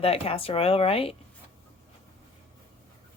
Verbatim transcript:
that castor oil, right?